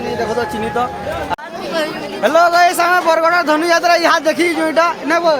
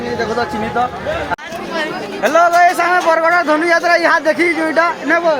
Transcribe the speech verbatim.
देखो तो चिन्हित हेलो गाइस आमे बरगड़ धनुयात्रा यहाँ देखी जो इटा नेबो